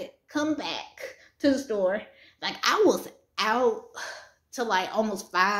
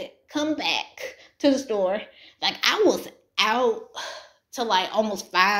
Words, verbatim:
come back to the store. Like, I was out till like almost five